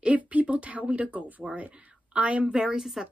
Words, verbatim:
if people tell me to go for it. I am very susceptible